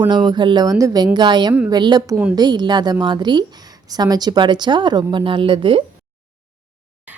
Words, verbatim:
உணவுகளில் வந்து வெங்காயம் வெள்ளை பூண்டு இல்லாத மாதிரி சமைச்சு படைச்சா ரொம்ப நல்லது.